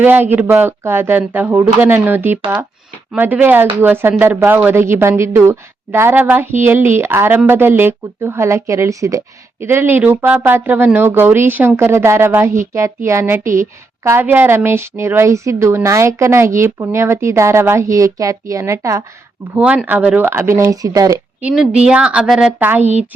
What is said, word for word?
ಮದುವೆ ಆಗಿರಬೇಕಾದಂತ ಹುಡುಗನನ್ನು ದೀಪ ಮದುವೆ ಆಗುವ ಸಂದರ್ಭ ಒದಗಿ ಬಂದಿದ್ದು ಧಾರಾವಾಹಿಯಲ್ಲಿ ಆರಂಭದಲ್ಲೇ ಕುತೂಹಲ ಕೆರಳಿಸಿದೆ. ಇದರಲ್ಲಿ ರೂಪಾ ಪಾತ್ರವನ್ನು ಗೌರಿಶಂಕರ ಧಾರಾವಾಹಿ ಖ್ಯಾತಿಯ ನಟಿ ಕಾವ್ಯ ರಮೇಶ್ ನಿರ್ವಹಿಸಿದ್ದು, ನಾಯಕನಾಗಿ ಪುಣ್ಯವತಿ ಧಾರಾವಾಹಿಯ ಖ್ಯಾತಿಯ ನಟ ಭುವನ್ ಅವರು ಅಭಿನಯಿಸಿದ್ದಾರೆ. ಇನ್ನು ದಿಯಾ ಅವರ ತಾಯಿ